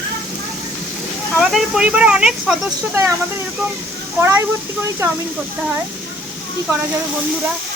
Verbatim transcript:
আমাদের পরিবারে অনেক সদস্য, তাই আমাদের এরকম কড়াই ভর্তি করে চাউমিন করতে হয়। কি করা যাবে বন্ধুরা,